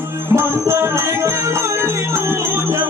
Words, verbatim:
मंत्र